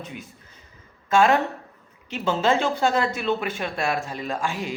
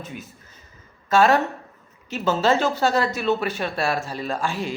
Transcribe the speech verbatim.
पंचवीस. कारण की बंगालच्या उपसागरात जे लो प्रेशर तयार झालेलं आहे